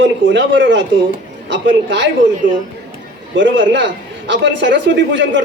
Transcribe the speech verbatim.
आपण कोणाबरोबर राहतो, आपण काय बोलतो, बरोबर ना? आपण सरस्वती पूजन करतो.